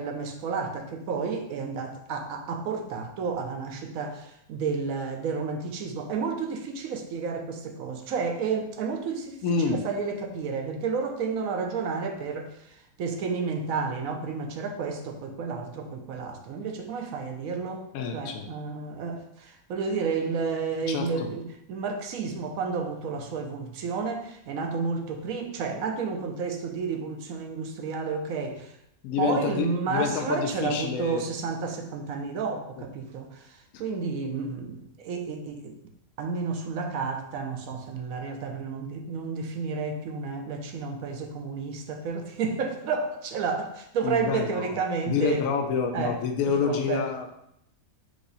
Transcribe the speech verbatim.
La mescolata che poi è andata, ha, ha portato alla nascita del, del romanticismo. È molto difficile spiegare queste cose, cioè è, è molto difficile mm. fargliele capire, perché loro tendono a ragionare per, per schemi mentali, no? Prima c'era questo, poi quell'altro, poi quell'altro. Invece come fai a dirlo? Eh, Beh, certo. uh, uh, voglio dire, il, certo. il, il marxismo, quando ha avuto la sua evoluzione, è nato molto prima, cioè è nato in un contesto di rivoluzione industriale, ok, diventa, poi il massimo ce l'ha avuto sessanta settanta anni dopo, capito? Quindi, e, e, e, almeno sulla carta, non so se nella realtà non, non definirei più una, la Cina un paese comunista, per dire, però ce l'ha, dovrebbe no, teoricamente... Dire proprio, eh, no, di ideologia...